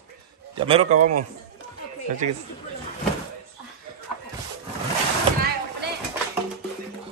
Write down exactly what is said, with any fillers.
Ya mero acabamos. Okay.